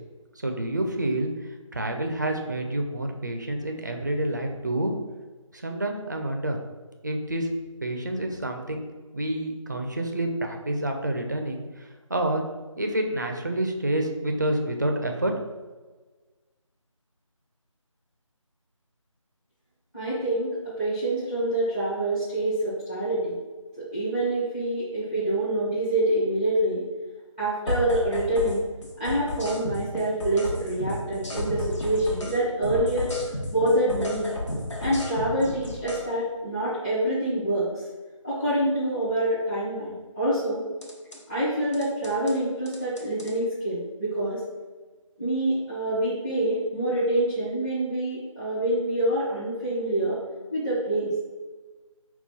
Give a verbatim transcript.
So, do you feel travel has made you more patient in everyday life too? Sometimes I wonder if this patience is something we consciously practice after returning, or if it naturally stays with us without effort. I think a patience from the travel stays substantially. So even if we if we don't notice it immediately after returning, I have found myself less reactive in the situation that earlier bothered me. And travel teach us that not everything works according to our timeline. Also, I feel that travel improves that listening skill because me uh, we pay more attention when we uh, when we are unfamiliar with the place.